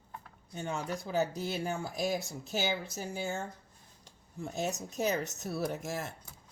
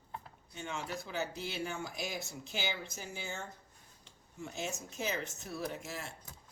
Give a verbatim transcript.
And uh, that's what I did. Now I'm going to add some carrots in there. I'm going to add some carrots to it. I got